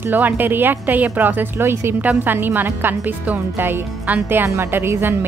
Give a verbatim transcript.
లో అంటే రియాక్ట్ అయ్యే ప్రాసెస్లో ఈ సిమ్టమ్స్ అన్నీ మనకు కనిపిస్తూ ఉంటాయి. అంతే అన్నమాట రీజన్.